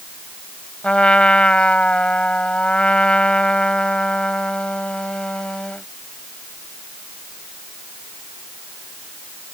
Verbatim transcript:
(no speech)